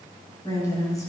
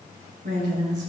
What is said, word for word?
Maintenance